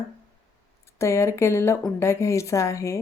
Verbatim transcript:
तयार केलेला उंडा घ्यायचा आहे.